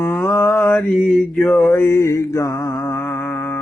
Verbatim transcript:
তোমারি জয় গান।